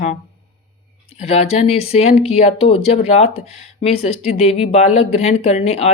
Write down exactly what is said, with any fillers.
था। राजा ने शयन किया तो जब रात में षष्ठी देवी बालक ग्रहण करने आई